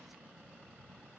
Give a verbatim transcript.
(no speech)